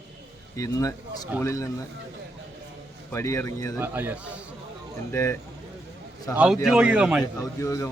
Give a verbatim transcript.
ഇന്ന് സ്കൂളിൽ നിന്ന് പടിയിറങ്ങിയത് എൻ്റെ ഔദ്യോഗികമായി ഔദ്യോഗികമായി